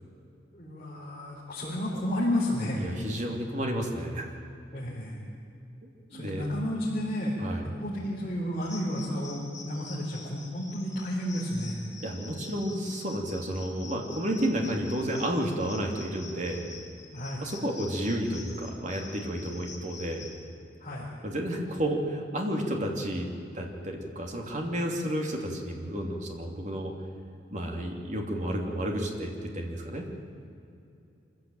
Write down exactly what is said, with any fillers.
うわ、それは困りますいや、ね。非常に困りますね。ええ。それでで仲間内でね、はい。一方的にそういう悪い噂を流されちゃ、こほんとに大変ですね。いや、もちろんそうなんですよ。その、ま、コミュニティん中に当然合う人合わない人いるんで、ま、はい。そこはこう自由にというか、ま、やっていけばいいと思う一方で、はい。ま、全然こう、会う人たちだったりとか、その関連する人たちにどんどんその僕の、まあ、良くも悪くも悪口って言って言ったらいいんですかね。